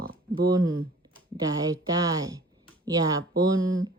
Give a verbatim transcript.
บุญได้ใต้อย่าปุ้น